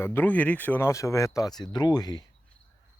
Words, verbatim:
Другий рік всього-навсього вегетації. Другий.